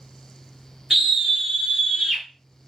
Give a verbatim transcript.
(no speech)